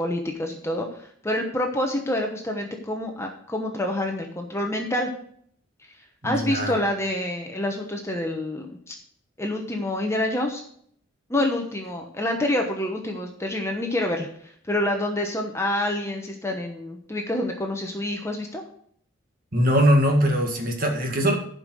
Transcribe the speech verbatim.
políticos y todo, pero el propósito era justamente cómo, cómo trabajar en el control mental. ¿Has visto la de el asunto este del el último Indiana Jones? No el último, el anterior, porque el último es terrible, ni quiero verlo. Pero la donde son aliens y están en... ¿Te ubicas donde conoce a su hijo? ¿Has visto? No, no, no, pero si me está... Es que son...